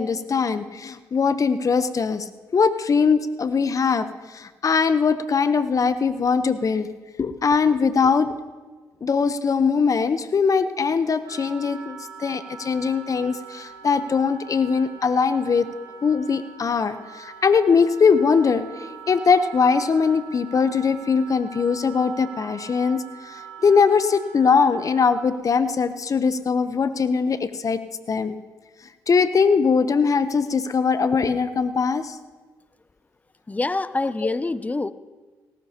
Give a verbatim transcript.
understand what interests us, what dreams we have, and what kind of life we want to build. And without those slow moments, we might end up changing, th- changing things that don't even align with who we are. And it makes me wonder if that's why so many people today feel confused about their passions. They never sit long enough with themselves to discover what genuinely excites them. Do you think boredom helps us discover our inner compass? Yeah, I really do.